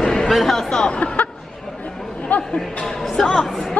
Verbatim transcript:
With her sock. Sauce!